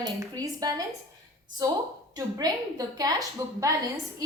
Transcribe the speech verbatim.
increase balance. So to bring the cash book balance